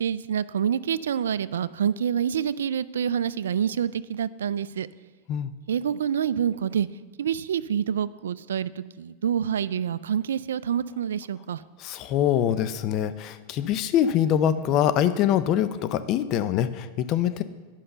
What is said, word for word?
誠実なコミュニケーションがあれば関係は維持できるという話が印象的だったんです。うん。英語がない文化で厳しいフィードバックを伝えるとき、どう配慮や関係性を保つのでしょうか。そうですね。厳しいフィードバックは相手の努力とかいい点をね、認めて